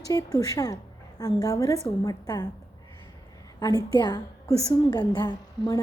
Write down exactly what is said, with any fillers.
चे तुषार अंगावरच उमटतात आणि त्या कुसुम गंधात मना